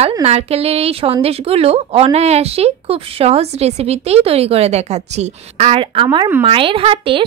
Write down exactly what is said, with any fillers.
নারকেলের এই সন্দেশগুলো অনায়াসে খুব সহজ রেসিপিতেই তৈরি করে দেখাচ্ছি। আর আমার মায়ের হাতের